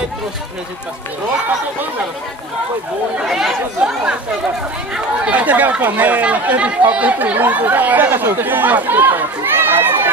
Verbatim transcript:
Trouxe presente para as crianças. Tá tomando ela. Foi bom. Aí tem aquela panela, tem o pau, tem o peru, tem a